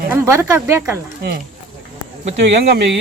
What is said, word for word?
ನಮ್ ಬದುಕಕ್ ಬೇಕಲ್ಲ. ಹ್ಮ್ ಮತ್ತೆ ಹೆಂಗಮ್ಮ